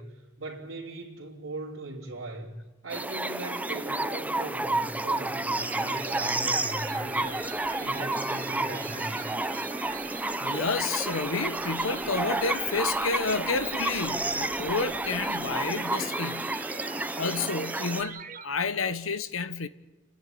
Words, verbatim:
but maybe too cold to enjoy. I feel like uh, whatever was uh, there already, just looks different now. Yes, Ravi, people cover their face care- uh, carefully. Cold can bite the skin. Also, even eyelashes can freeze.